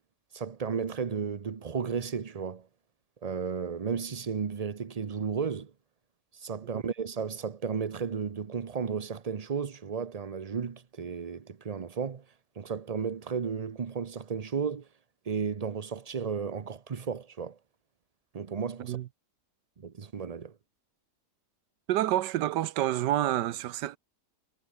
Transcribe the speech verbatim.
ça te permettrait de, de progresser, tu vois. Euh, même si c'est une vérité qui est douloureuse, ça permet, ça, ça te permettrait de, de comprendre certaines choses, tu vois. Tu es un adulte, tu n'es plus un enfant. Donc ça te permettrait de comprendre certaines choses et d'en ressortir euh, encore plus fort, tu vois. Donc pour moi, c'est pour ça que Mhm. les vérités sont banales. Je suis d'accord, je suis d'accord, je te rejoins euh, sur cette